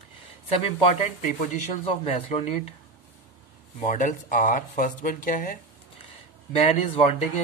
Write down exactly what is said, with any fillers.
Some important prepositions of Maslow need models are, first one क्या है, man is wanting